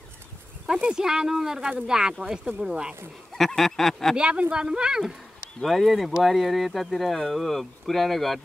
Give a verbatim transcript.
कति सानो उमेरका गएको यस्तो बुढो भएको बिहा पनि गर्नुभयो गरियो नि बुहारीहरू यतातिर पुरानो घर